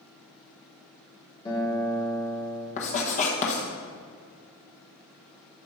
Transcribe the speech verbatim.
(no speech)